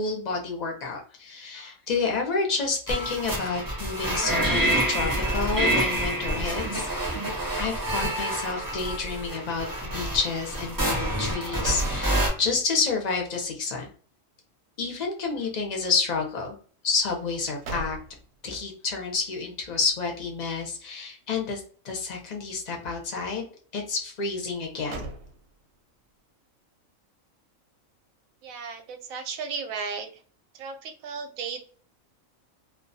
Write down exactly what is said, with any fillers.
full body workout. Do you ever just thinking about moving somewhere tropical when winter hits? I've caught myself daydreaming about beaches and palm trees just to survive the season. Even commuting is a struggle. Subways are packed, the heat turns you into a sweaty mess, and the, the second you step outside, it's freezing again. Yeah, that's actually right. Tropical date